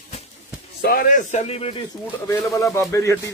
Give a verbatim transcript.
सारे celebrity suit available है बाबे दी हट्टी